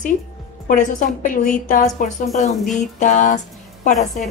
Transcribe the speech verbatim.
¿sí? Por eso son peluditas, por eso son redonditas, para hacer